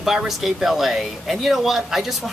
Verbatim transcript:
Fire Escape L A. And you know what? I just want